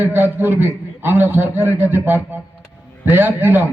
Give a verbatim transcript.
কাজ করবে আমরা সরকারের কাছে প্রেয়ার দিলাম।